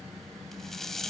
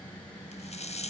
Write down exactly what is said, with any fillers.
(no speech)